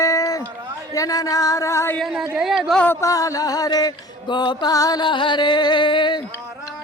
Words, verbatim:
Narayana Narayana Jaya Gopala Hare Gopala Hare.